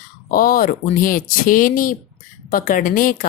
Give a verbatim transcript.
और उन्हें छेनी पकड़ने का